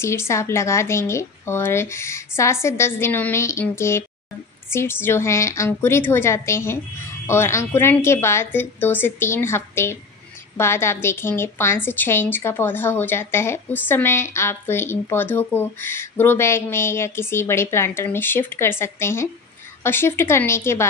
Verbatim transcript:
Seeds आप लगा देंगे और सात से दस दिनों में इनके सीड्स जो हैं अंकुरित हो जाते हैं और अंकुरण के बाद दो से तीन हफ्ते बाद आप देखेंगे पाँच से छः इंच का पौधा हो जाता है। उस समय आप इन पौधों को ग्रो बैग में या किसी बड़े प्लांटर में शिफ्ट कर सकते हैं और शिफ्ट करने के बाद